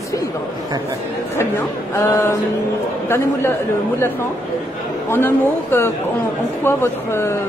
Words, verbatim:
Suivre. Très bien. Euh, dernier mot de la, le mot de la fin. En un mot, en quoi votre... Euh,